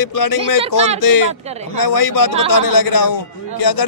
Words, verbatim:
planning में कौन थे, मैं वही बात बताने लग रहा हूँ कि अगर